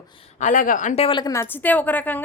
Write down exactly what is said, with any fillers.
అలాగా అంటే వాళ్ళకి నచ్చితే ఒక రకంగా